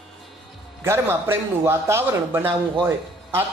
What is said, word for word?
ઘરમાં પ્રેમનું વાતાવરણ બનાવવું હોય